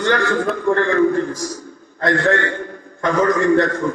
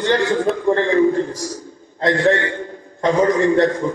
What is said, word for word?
Muslims have not got away with this. I find favor in that food.